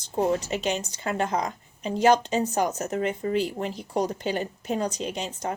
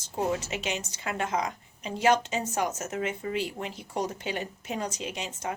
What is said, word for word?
scored against Kandahar and yelped insults at the referee when he called a penalty against our